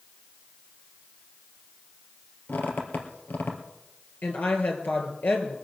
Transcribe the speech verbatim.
And I had thought of Edward.